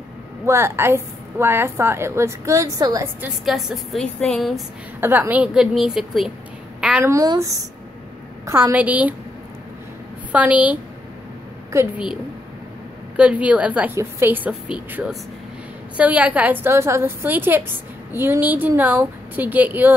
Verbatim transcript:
what I why I thought it was good. So let's discuss the three things about making it good musically: animals, comedy, funny, good view. Good view of like your facial features. So yeah guys, those are the three tips you need to know to get your